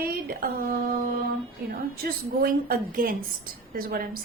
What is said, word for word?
Uh, you know, just going against is what I'm saying.